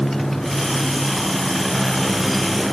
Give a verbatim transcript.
(no speech)